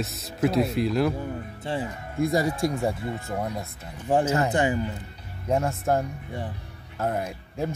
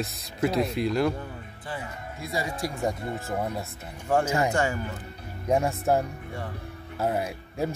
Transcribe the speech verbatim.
It's pretty time. Feel, you know? Yeah, time. These are the things that you also understand. Value time. time, man. You understand? Yeah. Alright. Them